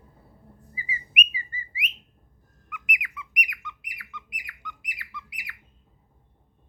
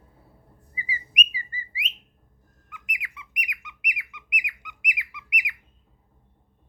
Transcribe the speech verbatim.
(no speech)